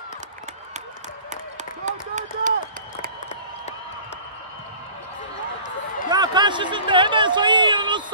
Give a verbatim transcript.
Ya karşısında hemen sayı yiyorsunuz.